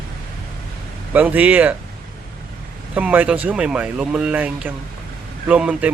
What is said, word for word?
บางทีอ่ะทำไมตอนซื้อใหม่ๆลมมันแรงจังลมมันเต็ม